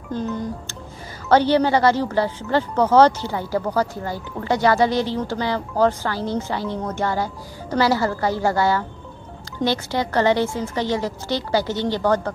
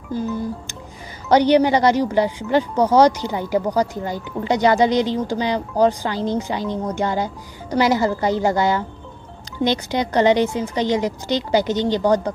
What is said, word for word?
और ये मैं लगा रही हूँ ब्लश। ब्लश बहुत ही लाइट है, बहुत ही लाइट। उल्टा ज़्यादा ले रही हूँ तो मैं और शाइनिंग शाइनिंग हो जा रहा है, तो मैंने हल्का ही लगाया। नेक्स्ट है कलर एसेंस का ये लिपस्टिक। पैकेजिंग ये बहुत